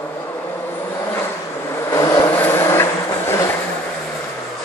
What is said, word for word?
(no speech)